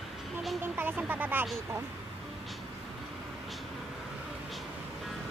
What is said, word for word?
Meron din pala siyang pababa dito.